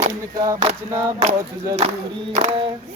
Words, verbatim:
इनका बचना बहुत जरूरी है।